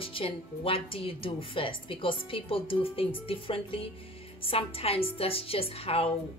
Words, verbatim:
question, what do you do first? Because people do things differently. Sometimes that's just how